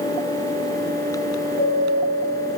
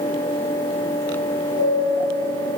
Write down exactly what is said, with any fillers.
(no speech)